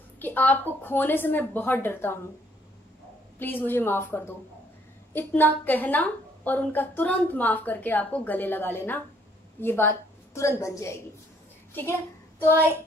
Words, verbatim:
कि आपको खोने से मैं बहुत डरता हूँ, प्लीज मुझे माफ कर दो। इतना कहना और उनका तुरंत माफ करके आपको गले लगा लेना, ये बात तुरंत बन जाएगी। ठीक है, तो आई